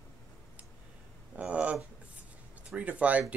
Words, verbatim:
uh, three to five